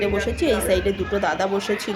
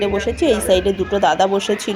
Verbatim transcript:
বসেছি, এই সাইডে দুটো দাদা বসেছিল।